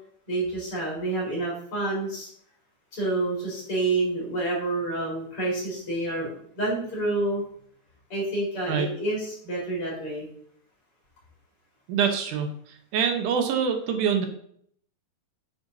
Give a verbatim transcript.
They just have they have enough funds to sustain whatever um, crisis they are gone through. I think uh, it Right. is better that way. That's true. And also, to be on